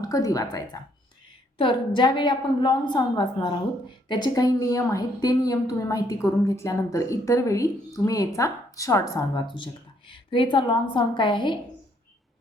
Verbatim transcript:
कधी वाचायचा. तर ज्यावेळी आपण लॉंग साऊंड वाचणार आहोत त्याचे काही नियम आहेत, ते नियम तुम्ही माहिती करून घेतल्यानंतर इतर वेळी तुम्ही याचा शॉर्ट साऊंड वाचू शकता. तर याचा लॉंग साऊंड काय आहे,